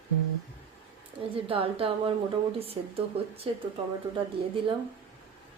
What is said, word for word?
এই যে ডালটা আমার মোটামুটি সেদ্ধ হচ্ছে, তো টমেটোটা দিয়ে দিলাম।